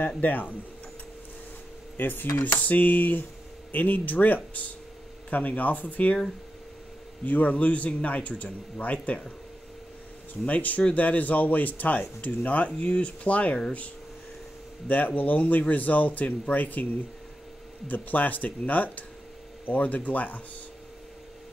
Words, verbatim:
that down. If you see any drips coming off of here, you are losing nitrogen right there. So make sure that is always tight. Do not use pliers. That will only result in breaking the plastic nut or the glass.